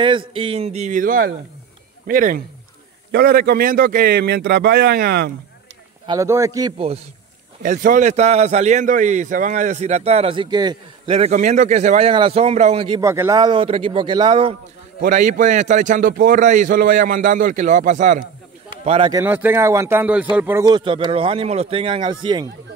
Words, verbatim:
Es individual. Miren, yo les recomiendo que mientras vayan a, a los dos equipos, el sol está saliendo y se van a deshidratar, así que les recomiendo que se vayan a la sombra, un equipo a aquel lado, otro equipo a aquel lado. Por ahí pueden estar echando porra y solo vayan mandando el que lo va a pasar, para que no estén aguantando el sol por gusto, pero los ánimos los tengan al cien.